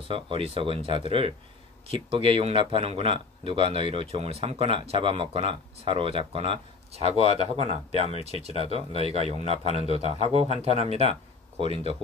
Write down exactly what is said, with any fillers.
어리석은 자들을 기쁘게 용납하는구나. 누가 너희로 종을 삼거나 잡아먹거나 사로잡거나 자고하다 하거나 뺨을 칠지라도 너희가 용납하는도다 하고 한탄합니다. 고린도